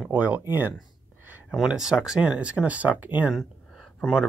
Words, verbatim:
oil in. And when it sucks in, it's going to suck in from whatever